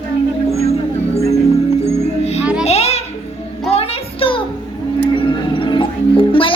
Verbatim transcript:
ए कोण आहेस तू? मला